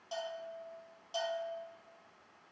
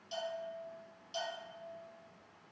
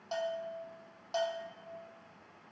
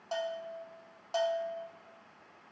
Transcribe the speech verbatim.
(no speech)